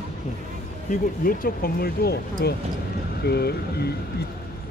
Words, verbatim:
그리고 이쪽 건물도 그, 그, 이, 이